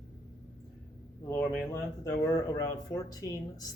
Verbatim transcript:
The Lower Mainland, there were around fourteen